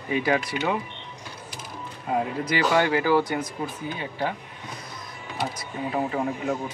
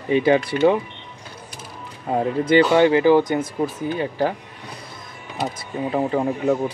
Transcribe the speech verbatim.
এইটার ছিল। আর এটা জে ফাইভ, এটাও চেঞ্জ করছি একটা, আজকে মোটামুটি অনেকগুলো করছি।